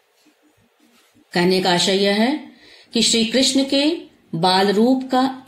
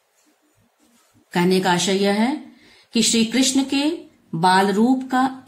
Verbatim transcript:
कहने का आशय यह है कि श्री कृष्ण के बाल रूप का